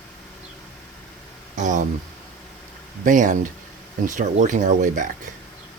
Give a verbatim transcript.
um, band and start working our way back.